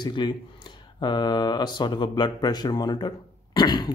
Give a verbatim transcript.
basically uh, a sort of a blood pressure monitor.